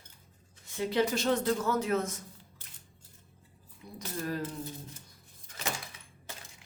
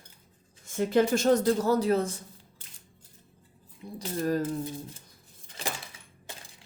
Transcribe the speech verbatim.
C'est quelque chose de grandiose. De...